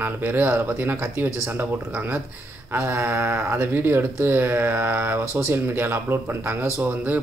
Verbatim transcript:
நாலு பேர் அதில் பார்த்திங்கன்னா கத்தி வச்சு சண்டை போட்டிருக்காங்க. அதை வீடியோ எடுத்து சோசியல் மீடியாவில் அப்லோட் பண்ணிட்டாங்க. ஸோ வந்து